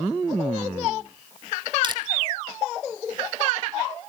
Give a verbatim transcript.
Mm.